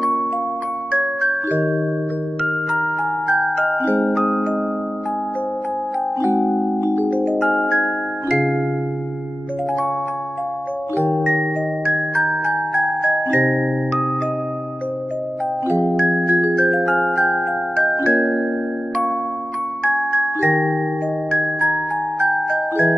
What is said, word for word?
(no speech)